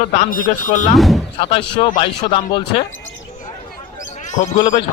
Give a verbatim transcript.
দাম জিজ্ঞেস করলাম সাতাইশশো বাইশশো দাম বলছে। খোপগুলো বেশ